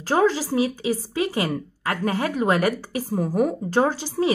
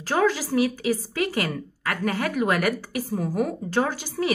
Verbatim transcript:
جورج سميث is speaking. عندنا هاد الولد اسمه جورج سميث.